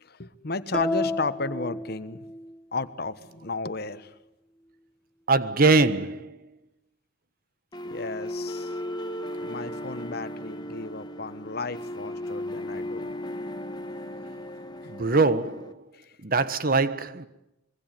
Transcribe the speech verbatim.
My charger stopped working out of nowhere. Again. Yes, my phone battery gave up on life faster than I do. Bro, that's like